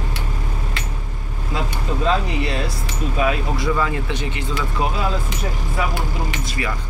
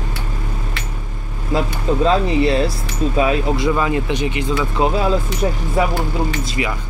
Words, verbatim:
Na piktogramie jest tutaj ogrzewanie też jakieś dodatkowe, ale słyszę jakiś zawór w drugich drzwiach.